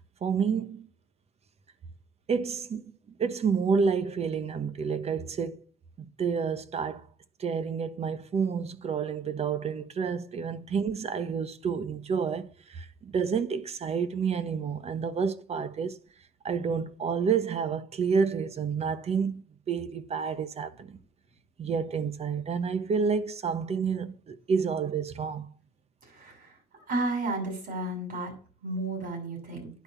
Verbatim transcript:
For me, it's it's more like feeling empty. Like I sit there, start staring at my phone, scrolling without interest. Even things I used to enjoy doesn't excite me anymore. And the worst part is, I don't always have a clear reason. Nothing very bad is happening yet inside, and I feel like something i- is always wrong. I understand that more than you think.